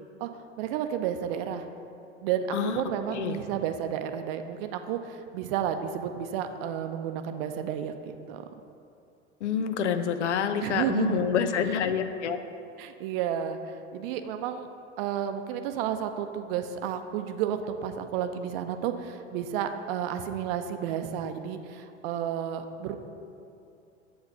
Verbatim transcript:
Oh, mereka pakai bahasa daerah, dan aku Ah, pun memang oke. bisa bahasa daerah Dayak, mungkin aku bisalah disebut bisa, eee, menggunakan bahasa Dayak gitu. Mmm, keren sekali Kak, ngomong bahasa Dayak ya. Iya, jadi memang, eee, mungkin itu salah satu tugas aku juga waktu pas aku lagi di sana tuh bisa, eee, asimilasi bahasa. Jadi, eee, ber